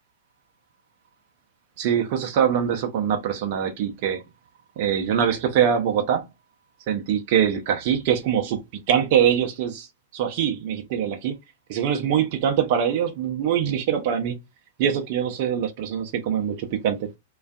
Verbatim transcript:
Sí, justo estaba hablando de eso con una persona de aquí que eh, yo una vez que fui a Bogotá sentí que el cají, que es como su picante de ellos, que es su ají, me dijiste el ají, que según es muy picante para ellos, muy ligero para mí. Y eso que yo no soy de las personas que comen mucho picante.